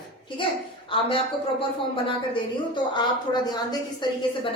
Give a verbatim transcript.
ठीक है। अब मैं आपको प्रॉपर फॉर्म बनाकर दे रही हूँ, तो आप थोड़ा ध्यान दें किस तरीके से बना